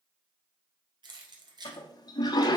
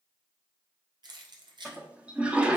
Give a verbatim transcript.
(no speech)